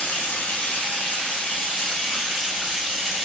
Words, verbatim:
(no speech)